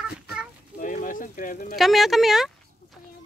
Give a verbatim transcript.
Come here, come here.